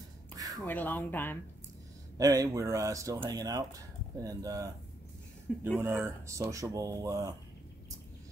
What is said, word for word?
Wait a long time. Anyway, we're uh, still hanging out and uh, doing our sociable uh,